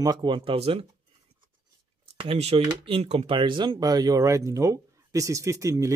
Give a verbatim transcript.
Mach one thousand. Let me show you in comparison, but you already know this is fifteen millimeters.